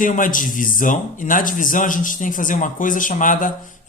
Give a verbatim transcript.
tem uma divisão, e na divisão a gente tem que fazer uma coisa chamada